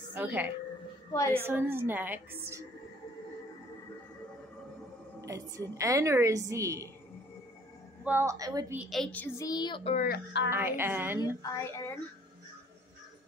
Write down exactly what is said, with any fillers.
Okay. What this one's next. It's an N or a Z? Well, it would be H Z or I N. I N.